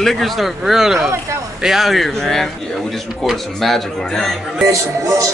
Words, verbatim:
Liquor store for real though. I like that one. They out here, man. Yeah, we just recorded some magic right now.